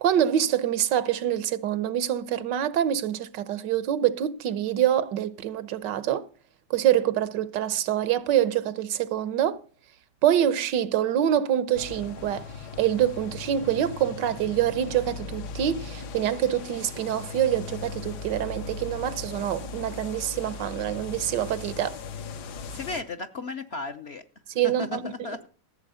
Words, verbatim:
Quando ho visto che mi stava piacendo il secondo, mi sono fermata, mi sono cercata su YouTube tutti i video del primo giocato, così ho recuperato tutta la storia, poi ho giocato il secondo, poi è uscito l'uno punto cinque e il due punto cinque, li ho comprati e li ho rigiocati tutti, quindi anche tutti gli spin-off, io li ho giocati tutti veramente. Kingdom Hearts sono una grandissima fan, una grandissima patita. Si vede da come ne parli. Sì, no, no.